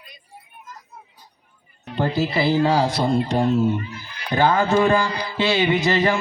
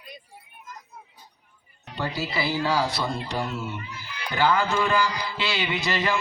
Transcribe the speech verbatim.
ఎప్పటికైనా సొంతం రాదురా ఏ విజయం.